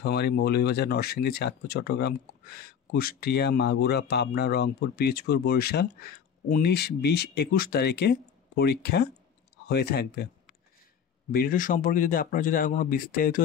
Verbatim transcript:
নীলফামারী, মৌলভীবাজার, নরসিংদী, চাঁদপুর, চট্টগ্রাম, কুষ্টিয়া, মাগুরা, পাবনা, রংপুর, পিরোজপুর, বরিশাল উনিশ, বিশ, একুশ তারিখে পরীক্ষা হয়ে থাকবে। ভিডিওটি সম্পর্কে যদি আপনারা যদি আরও কোনো বিস্তারিত